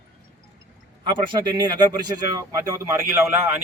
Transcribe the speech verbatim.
हा प्रश्न त्यांनी नगर परिषदेच्या माध्यमातून मार्गी लावला आणि